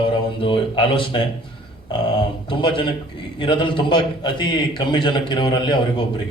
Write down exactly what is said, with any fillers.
ಅವರ ಒಂದು ಆಲೋಚನೆ ತುಂಬ ಜನಕ್ಕೆ ಇರೋದ್ರಲ್ಲಿ ತುಂಬ ಅತಿ ಕಮ್ಮಿ ಜನಕ್ಕಿರೋರಲ್ಲಿ ಅವರಿಗೊಬ್ಬರಿಗೆ